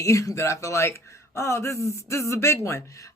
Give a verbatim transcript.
that I feel like, oh, this is this is a big one.